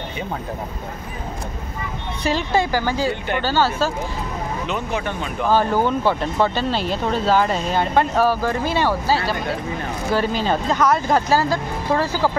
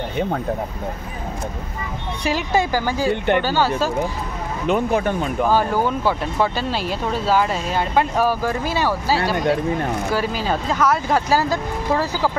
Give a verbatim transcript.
हे म्हणतात आपलं सिल्क टाईप आहे म्हणजे थोडं ना असं लोन कॉटन म्हणतो. हां लोन कॉटन कॉटन नाही आहे, थोडं जाड आहे आणि पण गरमी नाही होत ना याच्यामध्ये. गरमी नाही गरमी नाही होत म्हणजे हात घातल्यानंतर थोडंसं कपडे